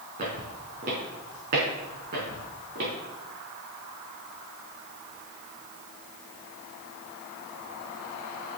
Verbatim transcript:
(no speech)